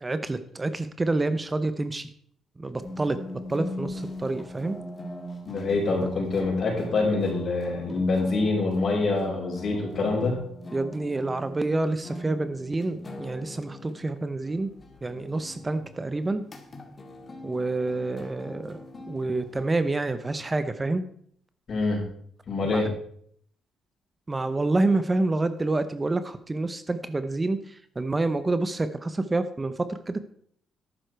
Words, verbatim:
عطلت عطلت كده اللي هي مش راضية تمشي، بطلت بطلت في نص الطريق فاهم. ده ايه؟ طب كنت متأكد طيب من ال- البنزين والمية والزيت والكلام ده؟ يا ابني العربية لسه فيها بنزين، يعني لسه محطوط فيها بنزين، يعني نص تانك تقريبا و... وتمام يعني مفيهاش حاجة فاهم. امم امال مع... ايه؟ مع والله ما فاهم لغاية دلوقتي، بقول لك حاطين نص تانك بنزين، المية موجودة. بص هي كان حصل فيها من فترة كده